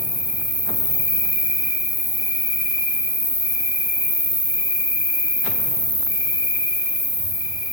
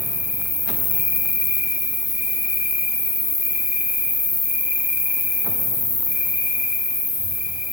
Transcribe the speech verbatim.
(no speech)